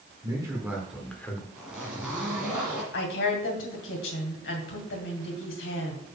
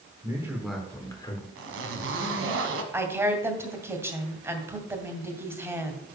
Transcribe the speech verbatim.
Major laughed uncontrollably. I carried them to the kitchen and put them in Dicky's hand.